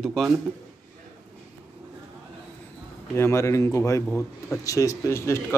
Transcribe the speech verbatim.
दुकान है। ये हमारे रिंकू भाई बहुत अच्छे स्पेशलिस्ट का